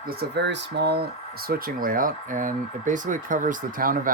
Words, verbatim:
It's a very small switching layout, and it basically covers the town of